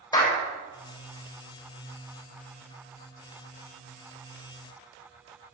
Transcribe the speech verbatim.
(no speech)